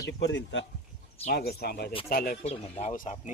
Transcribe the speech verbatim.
परत मागच थांबायचं चालाय पुढं म्हणलं अहो साप